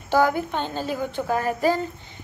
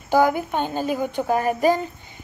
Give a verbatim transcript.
तो अभी फाइनली हो चुका है दिन।